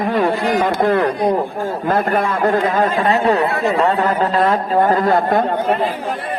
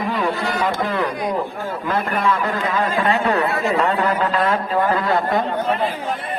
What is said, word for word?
Mic गला आगे रहा है सुना दो बहुत बहुत धन्यवाद।